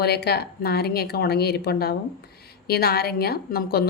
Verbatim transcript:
പോലെയൊക്കെ നാരങ്ങയൊക്കെ ഉണങ്ങിയിരിപ്പുണ്ടാവും. ഈ നാരങ്ങ നമുക്കൊന്ന്